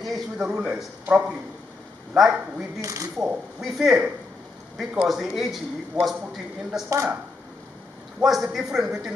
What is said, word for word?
engage with the rulers properly, like we did before. We failed because the A G was put in the spanner. What's the difference between